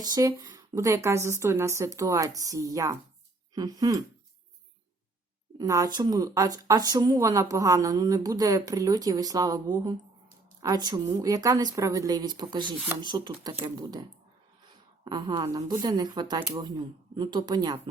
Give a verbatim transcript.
Чи буде якась застойна ситуація? Хм-хм. А чому, а, а чому вона погана? Ну, не буде прильотів і слава Богу. А чому? Яка несправедливість? Покажіть нам, що тут таке буде. Ага, нам буде не хватати вогню. Ну, то понятно.